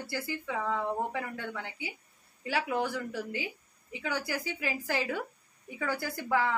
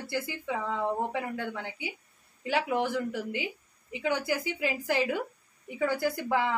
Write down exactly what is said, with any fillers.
వచ్చేసి ఓపెన్ ఉండదు, మనకి ఇలా క్లోజ్ ఉంటుంది. ఇక్కడ వచ్చేసి ఫ్రంట్ సైడ్, ఇక్కడ వచ్చేసి